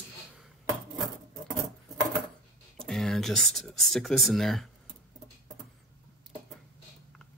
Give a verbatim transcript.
And just stick this in there.